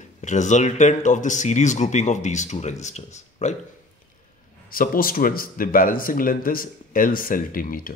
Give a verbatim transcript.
resultant of the series grouping of these two resistors, right? Suppose students, the balancing length is L centimeter.